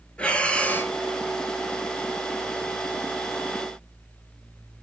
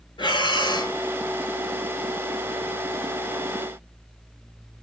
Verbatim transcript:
(no speech)